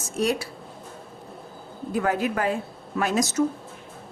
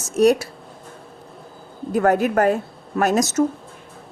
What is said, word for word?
eight divided by minus two.